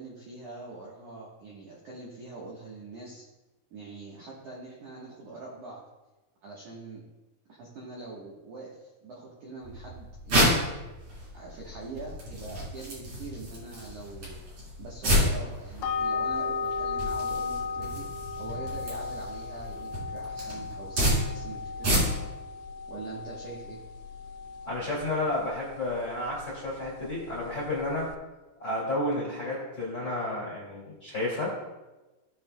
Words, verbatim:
أتكلم فيها وأقراها، يعني أتكلم فيها وأقولها للناس، يعني حتى إن إحنا ناخد آراء بعض، علشان حاسس إن أنا لو واقف باخد كلمة من حد يعني في الحقيقة هيبقى أفيد لي كتير إن أنا لو بس هو يعني لو أنا واقف بتكلم معاه وبقول فكرتي هو يقدر يعدل عليها يقول فكرة أحسن أو يسمع أحسن من فكرتي، ولا أنت شايف إيه؟ انا شايف ان انا لا بحب، انا عكسك شويه في الحته دي. انا بحب ان انا ادون الحاجات اللي انا يعني شايفها